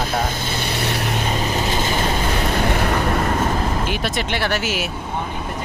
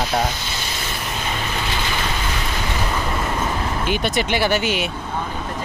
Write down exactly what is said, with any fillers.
అట ఈత చెట్లే కదా అవి.